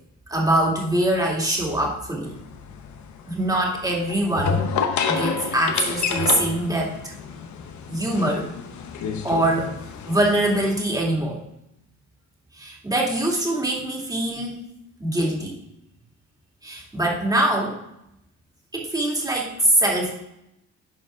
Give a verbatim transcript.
about where I show up fully. Not everyone gets access to the same depth, humor, or vulnerability anymore. That used to make me feel guilty. But now it feels like self